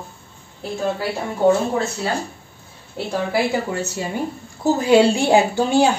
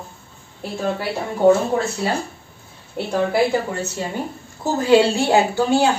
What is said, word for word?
এই তরকারিটা আমি গরম করেছিলাম, এই তরকারিটা করেছি আমি, খুব হেলদি, একদমই